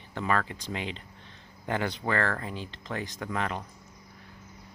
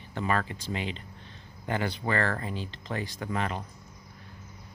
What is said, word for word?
the mark it's made. That is where I need to place the metal.